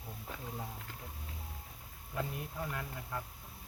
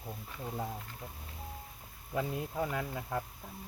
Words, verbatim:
ผมเคยลาวันนี้เท่านั้นนะครับ